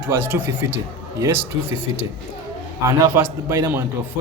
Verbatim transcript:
It was two fifty. Yes, two fifty. And now first buy the amount of